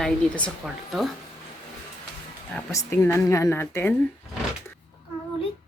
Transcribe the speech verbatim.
tayo dito sa kwarto. Tapos tingnan nga natin. Ulit.